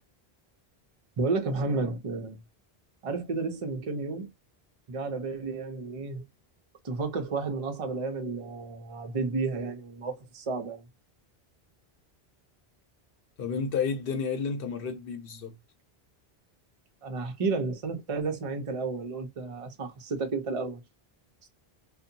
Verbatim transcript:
بقول لك يا محمد، آه، عارف كده لسه من كام يوم جه على بالي يعني ايه. كنت بفكر في واحد من اصعب الايام اللي آه، عديت بيها يعني، والمواقف الصعبه يعني. طب انت ايه الدنيا، ايه اللي انت مريت بيه بالظبط؟ انا هحكي لك، بس انا كنت عايز اسمع انت الاول، قلت اسمع قصتك انت الاول.